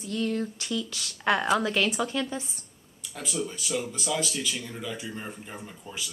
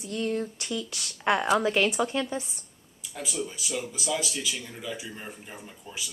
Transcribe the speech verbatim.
you teach uh, on the Gainesville campus? Absolutely. So besides teaching introductory American government courses,